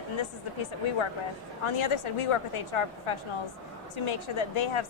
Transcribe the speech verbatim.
and this is the piece that we work with. On the other side, we work with H R professionals to make sure that they have